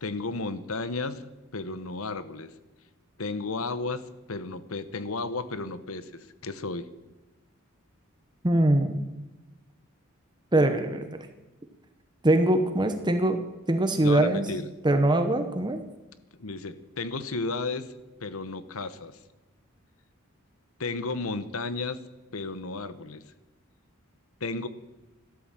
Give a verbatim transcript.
Tengo montañas, pero no árboles. Tengo aguas, pero no pe- tengo agua, pero no peces. ¿Qué soy? Hmm. Espera, espera, espera, espera. Tengo, ¿cómo es? Tengo, tengo Te voy a ciudades, repetir. pero no agua, ¿cómo es? Me dice, tengo ciudades, pero no casas. Tengo montañas, pero no árboles. Tengo